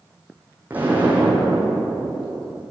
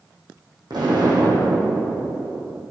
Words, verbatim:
(no speech)